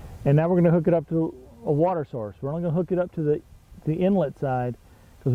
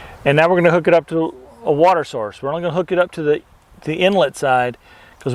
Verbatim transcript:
And now we're going to hook it up to a water source. We're only going to hook it up to the, the inlet side